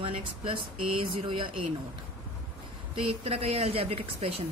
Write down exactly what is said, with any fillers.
One x plus ए zero या ए not. तो एक तरह का ये अलजेब्रिक एक्सप्रेशन